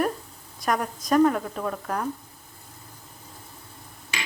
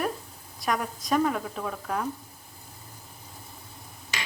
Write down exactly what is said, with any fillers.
ചതച്ച മുളകിട്ട് കൊടുക്കാം.